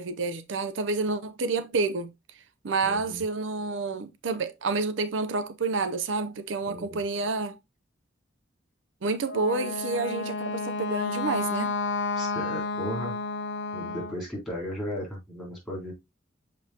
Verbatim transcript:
ideia agitada, talvez eu não teria pego. Mas Uhum. eu não. Também, ao mesmo tempo, eu não troco por nada, sabe? Porque é uma Uhum. companhia muito boa e que a gente acaba se apegando demais, né? É, porra. Depois que pega, já era. Não dá mais pra ver.